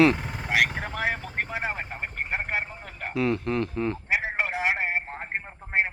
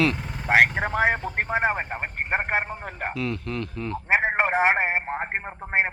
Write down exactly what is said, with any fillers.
ഭയങ്കരമായ ബുദ്ധിമാനവൻ, അവൻ ചില്ലറക്കാരനൊന്നുമല്ല. അങ്ങനെയുള്ള ഒരാളെ മാറ്റി നിർത്തുന്നതിന്